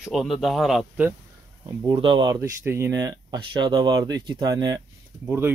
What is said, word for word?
Onda daha rahattı. Burada vardı işte, yine aşağıda vardı iki tane. Burada